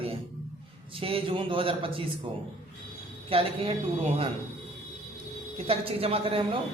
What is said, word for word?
छः जून दो हज़ार पच्चीस को क्या लिखेंगे, टू रोहन। कितना चेक जमा करें हम लोग,